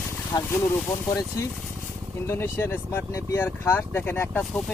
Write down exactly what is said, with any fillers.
ঘাসগুলো রোপণ করেছি। ইন্দোনেশিয়ান স্মার্ট নেপিয়ার ঘাস। দেখেন একটা ছোপে